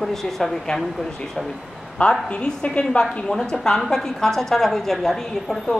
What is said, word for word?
করে শেষ হবে, কেমন করে শেষ হবে। আর তিরিশ সেকেন্ড বাকি, মনে হচ্ছে প্রাণ পাখি খাঁচা ছাড়া হয়ে যাবে। আরে এরপরে তো